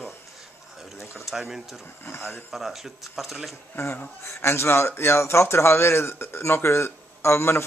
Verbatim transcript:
og það verður einhverja tvær mínútur og það er bara hlut partur af leiknum. En svona, já, þáttur hafa verið nokkuð af mönnum